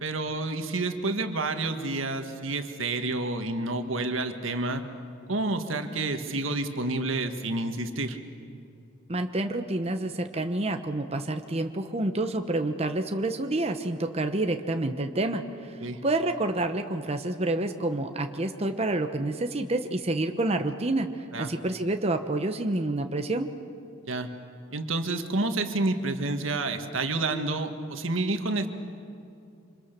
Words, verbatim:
Pero, ¿y si después de varios días sigue serio y no vuelve al tema? ¿Cómo mostrar que sigo disponible sin insistir? Mantén rutinas de cercanía, como pasar tiempo juntos o preguntarle sobre su día sin tocar directamente el tema. Sí. Puedes recordarle con frases breves como aquí estoy para lo que necesites y seguir con la rutina. Así Ah, percibe tu apoyo sin ninguna presión. ya. Entonces, ¿cómo sé si mi presencia está ayudando o si mi hijo